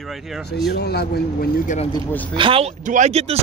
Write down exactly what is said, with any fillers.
Right here. So you don't like when when you get on Deep West Fish? How do I get this?